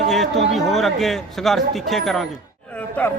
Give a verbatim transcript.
ਇਸ ਤੋਂ ਵੀ ਹੋਰ ਅੱਗੇ ਸੰਘਰਸ਼ ਤਿੱਖੇ ਕਰਾਂਗੇ।